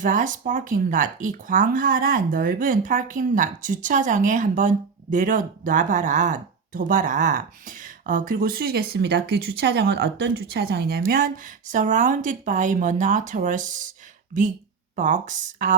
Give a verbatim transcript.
vast parking lot, 이 광활한 넓은 parking lot, 주차장에 한번 내려놔봐라, 둬봐라. 어, 그리고 수식했습니다. 그 주차장은 어떤 주차장이냐면 surrounded by monotonous big box